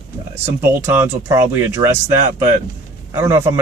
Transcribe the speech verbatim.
Uh, some bolt-ons will probably address that, but I don't know if I'm